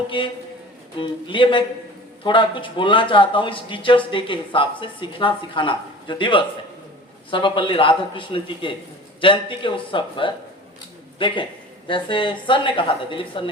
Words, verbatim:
के लिए मैं थोड़ा कुछ बोलना चाहता हूँ इस टीचर्स डे के हिसाब से। सीखना सिखाना जो दिवस है, सर्वपल्ली राधाकृष्ण जी के जयंती के उत्सव पर देखें, जैसे सर ने कहा था, दिलीप सर ने